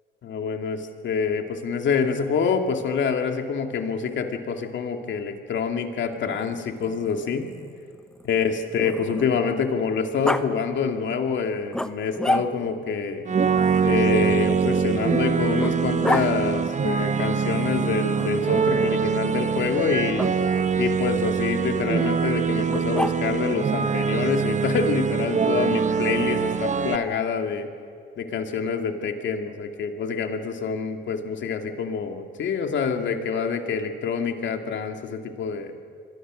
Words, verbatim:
Ah, bueno, este, pues en ese, en ese juego pues suele haber así como que música tipo así como que electrónica, trance y cosas así. Este, pues últimamente como lo he estado jugando el nuevo, eh, me he estado como que eh, obsesionando ahí con unas cuantas eh, canciones del, del soundtrack original del juego y, y pues así literalmente de que me puse a buscar de los anteriores y tal, literal toda mi playlist está plagada de, de canciones de Tekken, o sea que básicamente son pues música así como, sí, o sea, de que va de que electrónica, trance, ese tipo de